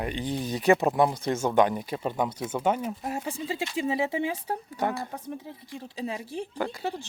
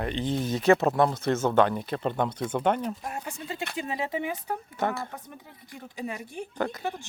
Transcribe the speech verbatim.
І яке перед нами стоїть завдання? Яке перед нами стоїть завдання? Посмотреть активно ли це місце, посмотреть, які тут енергії так. І хто тут